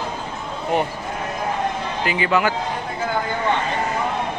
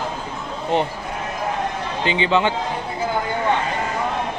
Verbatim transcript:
Oh, tinggi banget.